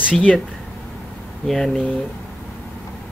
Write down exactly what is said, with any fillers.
see it يعني